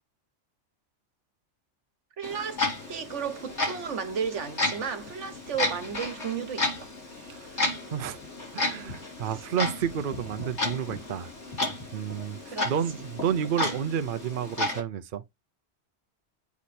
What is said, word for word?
플라스틱으로 보통은 만들지 않지만 플라스틱으로 만든 종류도 있어. 아, 플라스틱으로도 만든 종류가 있다. 음, 넌, 그렇지. 넌 이걸 언제 마지막으로 사용했어?